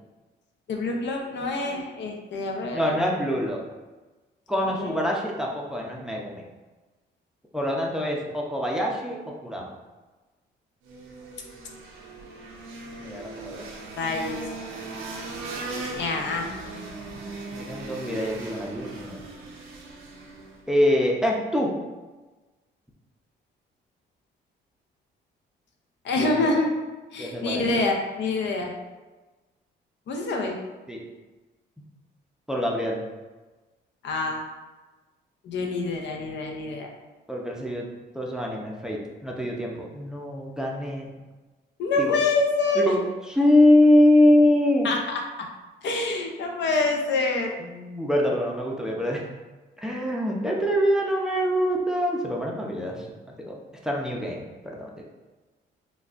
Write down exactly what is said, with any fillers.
The Blue Lock no es, este, a ver. No, no es Blue Lock. Konosubarashi tampoco es, no es Megumi. Por lo tanto es o Kobayashi o Kurama. Rayos. Ya. Eh, es tú. Ni idea, ni idea. ¿Vos se sabés? Sí. Por Gabriel. Ah. Yo ni idea, ni idea, ni idea. Porque él se vio todos esos animes, Fate. No te dio tiempo. No, gané. No digo, puede ser. Digo, ¡sí! No puede ser. Verdad, pero no me gusta, voy a poner. De atrevida no me gusta. Se lo ponen para videos. Star New Game, perdón, tío.